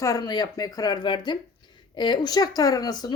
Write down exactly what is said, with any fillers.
tarhana yapmaya karar verdim. Ee, Uşak tarhanasını